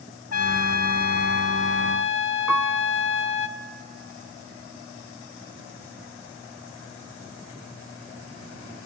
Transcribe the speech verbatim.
(no speech)